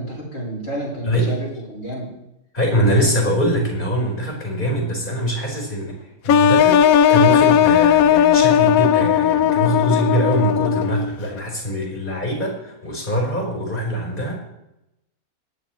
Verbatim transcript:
المنتخب كان فعلًا كان أيوه. مشرِّف وكان جامد. أيوه، ما أنا لسه باقول لك إن هو المنتخب كان جامد، بس أنا مش حاسس إن المدرب كان واخد يعني شكل كبير آآ يعني كان واخد جزء كبير أوي من قوة المغرب، لأ أنا حاسس إن اللعيبة وإصرارها والروح اللي عندها